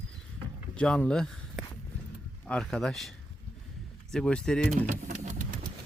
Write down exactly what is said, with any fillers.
canlı arkadaş. Size göstereyim dedim.